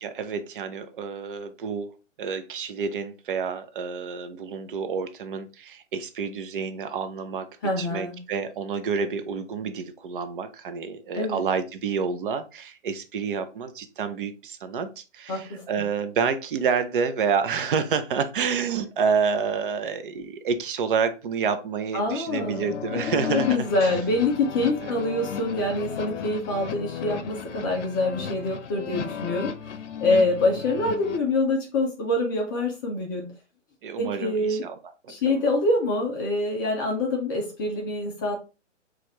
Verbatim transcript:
Ya, evet, yani, eee, bu, eee, kişilerin veya, eee, bulunduğu ortamın espri düzeyini anlamak, Hı biçmek hı. ve ona göre bir uygun bir dil kullanmak, hani, eee, Evet. alaycı bir yolla espri yapmak cidden büyük bir sanat. Haklısın. Eee, belki ileride veya, eee, ek iş olarak bunu yapmayı düşünebilirdim. A! Ne güzel. Belli ki keyif de alıyorsun. Yani, insanın keyif aldığı işi yapması kadar güzel bir şey de yoktur diye düşünüyorum. Hı Eee, hı. başarılar diliyorum, yolun açık olsun. Umarım yaparsın bir gün. Eee, umarım, Peki, inşallah, şey bakalım. de oluyor mu? Eee, yani, anladım, esprili bir insan